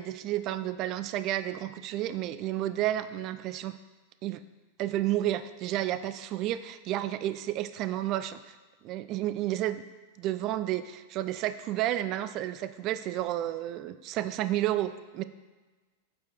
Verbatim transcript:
défilés par exemple de Balenciaga, des grands couturiers, mais les modèles, on a l'impression qu'elles veulent mourir. Déjà, il n'y a pas de sourire, il n'y a rien, et c'est extrêmement moche. Ils, ils essaient de vendre des, genre des sacs poubelles, et maintenant, ça, le sac poubelle, c'est genre euh, cinq mille euros. Mais